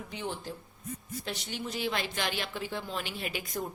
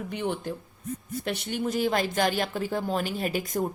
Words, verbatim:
भी होते हो, स्पेशली मुझे ये वाइब्स आ रही है आप कभी कभी मॉर्निंग हेडेक से उठ